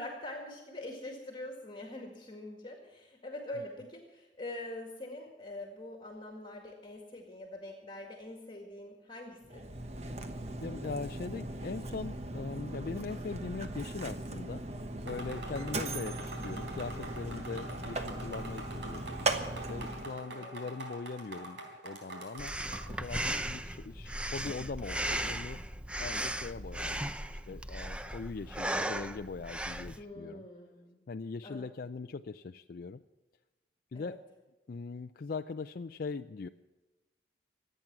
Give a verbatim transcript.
Karaktermiş gibi eşleştiriyorsun yani düşününce. Evet, öyle. Peki, eee, senin, eee, bu anlamlarda en sevdiğin ya da renklerde en sevdiğin hangisi? Ya, ya, şeyde en son, ımm, ya, benim en sevdiğim renk yeşil aslında. Böyle kendime de yakıştırıyorum. Kıyafetlerimde yeşil kullanmayı seviyorum. Eee, şu anda duvarımı boyayamıyorum odamda ama mesela bir ş hobi odam olsa onu bence şeye boyardım, işte, eee, koyu yeşil bir renge boyardım diye düşünüyorum. Hımm. Hani, yeşille Evet, kendimi çok eşleştiriyorum. Bir de, evet. ımm, kız arkadaşım şey diyor